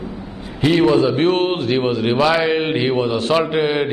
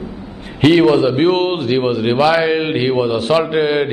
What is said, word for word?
He was abused, he was reviled, he was assaulted,